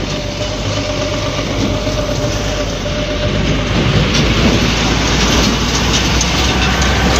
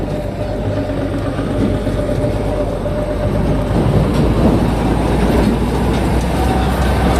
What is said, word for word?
(no speech)